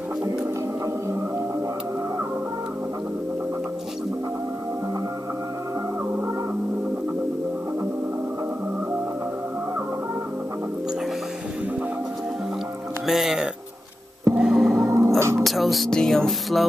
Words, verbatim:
Man, I'm toasty, I'm floaty.